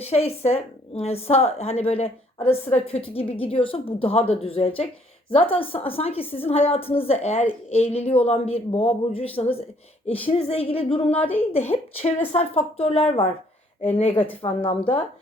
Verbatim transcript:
şeyse sağ, hani böyle ara sıra kötü gibi gidiyorsa bu daha da düzelecek. Zaten sanki sizin hayatınızda eğer evliliği olan bir boğa burcuysanız eşinizle ilgili durumlar değil de hep çevresel faktörler var e, negatif anlamda.